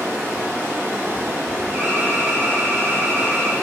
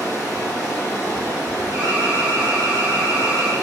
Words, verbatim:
(no speech)